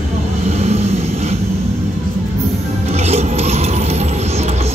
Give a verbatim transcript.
(no speech)